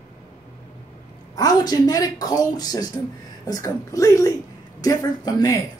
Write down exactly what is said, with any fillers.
Our genetic code system is completely different from theirs.